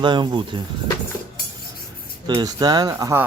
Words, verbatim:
Dają buty. To jest ten. Aha.